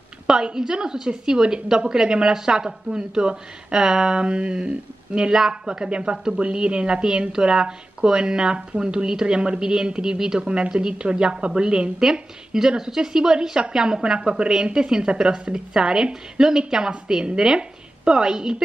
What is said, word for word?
Poi il giorno successivo, dopo che l'abbiamo lasciato appunto um, nell'acqua che abbiamo fatto bollire nella pentola con appunto un litro di ammorbidente diluito con mezzo litro di acqua bollente, il giorno successivo risciacquiamo con acqua corrente senza però strizzare, lo mettiamo a stendere. Poi il